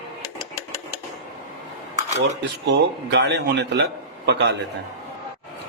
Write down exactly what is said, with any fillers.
और इसको गाढ़े होने तक पका लेते हैं।